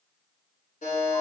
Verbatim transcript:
(no speech)